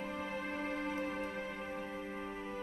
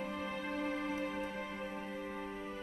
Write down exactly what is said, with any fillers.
(no speech)